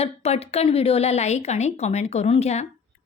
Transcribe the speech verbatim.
तर पटकन व्हिडिओला लाईक आणि कमेंट करून घ्या.